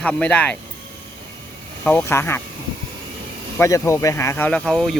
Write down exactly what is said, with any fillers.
ทำไม่ได้เขาขาหักก็จะโทรไปหาเขาแล้วเขาอยู่